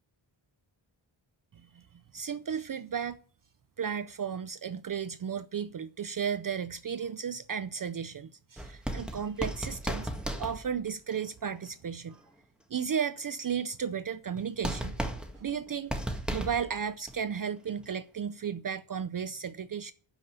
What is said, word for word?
Simple feedback platforms encourage more people to share their experiences and suggestions, and complex systems often discourage participation. Easy access leads to better communication. Do you think mobile apps can help in collecting feedback on waste segregation?